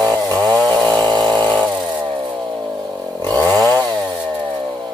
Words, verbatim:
(no speech)